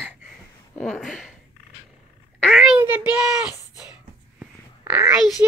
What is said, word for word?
I'm the best. I should